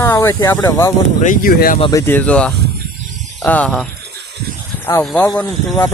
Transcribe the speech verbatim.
હવેથી આપણે વાવવાનું રહી ગયું છે આમાં બધી. જો આ હા આ વાવવાનું આપણે